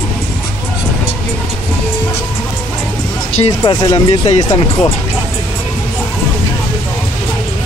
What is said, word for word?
Chispas, el ambiente ahí está mejor.